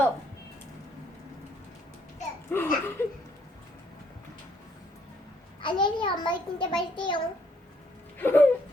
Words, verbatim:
아니 엄마 근데 맛있대요.